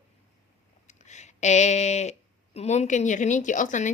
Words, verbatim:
آه ممكن يغنيكي اصلا